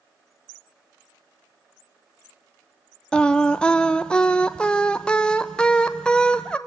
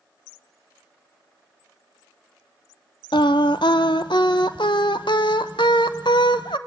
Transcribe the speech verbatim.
Oh, oh, oh, oh, oh, oh, oh.